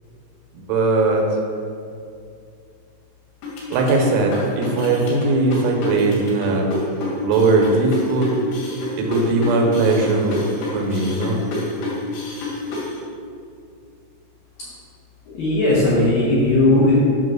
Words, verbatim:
But like I said, if I think if I played in a lower difficult, it would be more pleasure for me, you know? Yes, I mean, if you